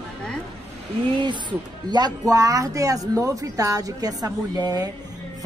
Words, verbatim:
Né? Isso. E aguardem as novidades que essa mulher